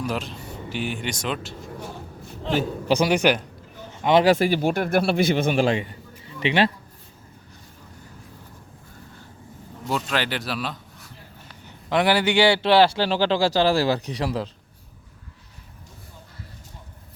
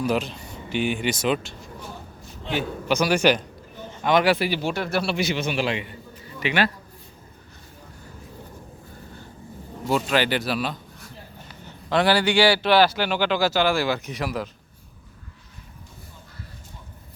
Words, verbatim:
সুন্দর একটি রিসোর্ট। কি পছন্দ হয়েছে? আমার কাছে এই যে বোটের জন্য বেশি পছন্দ লাগে, ঠিক না? বোট রাইডের জন্য ওখানে দিকে একটু আসলে নৌকা টোকা চড়া যাবে আর কি, সুন্দর।